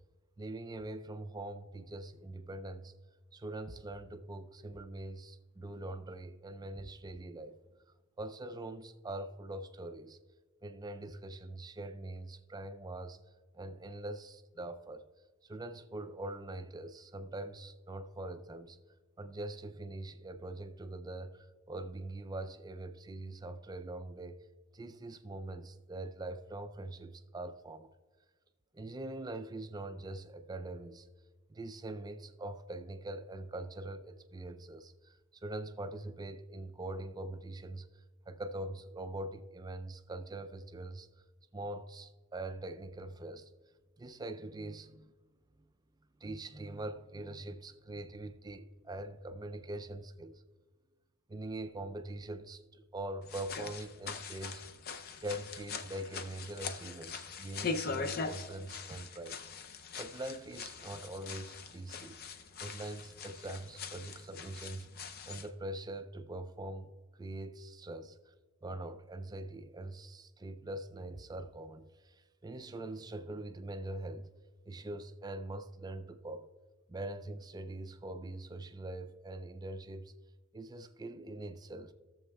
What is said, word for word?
Living away from home teaches independence. Students learn to cook simple meals, do laundry, and manage daily life. Hostel rooms are full of stories, midnight discussions, shared meals, prank wars, and endless laughter. Students pull all-nighters, sometimes not for exams, but just to finish a project together or binge watch a web series after a long day. It is these moments that lifelong friendships are formed. Engineering life is not just academics, it is a mix of technical and cultural experiences. Students participate in coding competitions, hackathons, robotic events, cultural festivals, sports, and technical fairs. These activities teach teamwork, leadership, creativity, and communication skills. Winning a competition or performing on stage can feel like a major achievement, giving Thanks, students Larissa. confidence and pride. But life is not always easy. Deadlines, exams, project submissions, and the pressure to perform creates stress, burnout, anxiety, and sleepless nights are common. Many students struggle with mental health issues and must learn to cope. Balancing studies, hobbies, social life, and internships is a skill in itself.